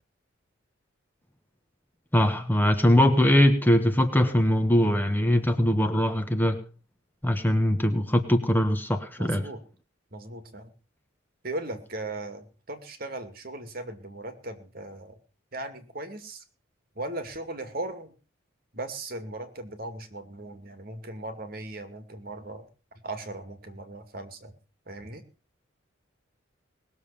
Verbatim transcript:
صح، عشان برضه ايه ت- تفكر في الموضوع، يعني ايه تاخده بالراحة كده عشان تبقوا خدتوا القرار الصح في الآخر. مظبوط، مظبوط فعلا. بيقول لك آه، تختار تشتغل شغل ثابت بمرتب آه، يعني كويس، ولا شغل حر بس المرتب بتاعه مش مضمون، يعني ممكن مرة مية، ممكن مرة عشرة، ممكن مرة خمسة، فاهمني؟